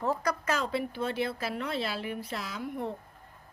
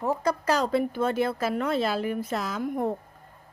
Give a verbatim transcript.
หกกับเก้าเป็นตัวเดียวกันเนาะอย่าลืมสามหก